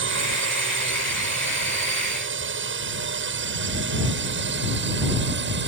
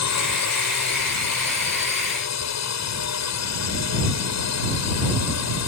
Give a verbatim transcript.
(no speech)